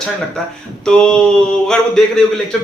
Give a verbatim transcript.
अच्छा नहीं लगता है। तो अगर वो देख रहे हो कि लेक्चर